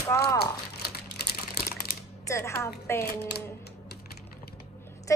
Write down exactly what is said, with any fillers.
ก็จะทำเป็นจะ